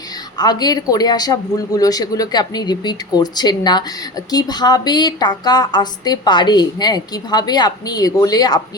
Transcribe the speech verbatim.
আগের করে আসা ভুলগুলো সেগুলোকে আপনি রিপিট করছেন না, কিভাবে টাকা আসতে পারে, হ্যাঁ কিভাবে আপনি এগোলে আপনি